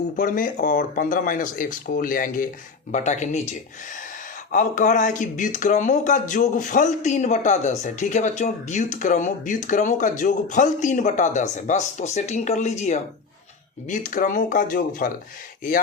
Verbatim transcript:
ऊपर में और पंद्रह माइनस एक्स को ले आएंगे बटा के नीचे। अब कह रहा है कि व्युत्क्रमों का जोगफल तीन बटा दस है। ठीक है बच्चों, व्युत्क्रमों व्युत्क्रमों का जोगफल तीन बटा दस है। बस तो सेटिंग कर लीजिए। अब व्युत्क्रमों का जोगफल या